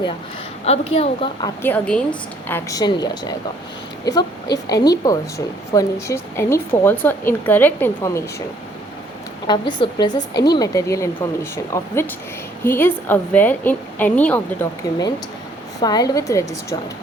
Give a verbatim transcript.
गया, अब क्या होगा, आपके अगेंस्ट एक्शन लिया जाएगा। If a if any person furnishes any false और incorrect information or which suppresses any material information of which he is aware in any of the document filed with registrar